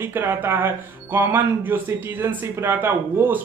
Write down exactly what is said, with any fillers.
रहता है, कॉमन जो सिटीजनशिप रहता है वो